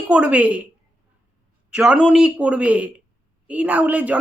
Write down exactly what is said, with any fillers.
করবে, জননী করবে। এই না হলে জন